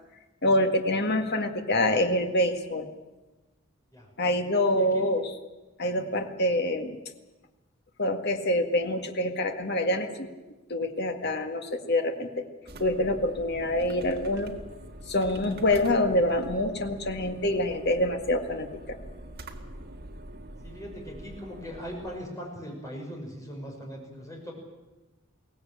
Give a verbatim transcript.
o el que tiene más fanaticada es el béisbol. Hay dos, hay dos eh, juegos que se ven mucho, que es el Caracas Magallanes. Si tuviste acá, no sé si de repente tuviste la oportunidad de ir a alguno. Son juegos a donde va mucha, mucha gente y la gente es demasiado fanática. Sí, fíjate que aquí como que hay varias partes del país donde sí son más fanáticos. Hay todo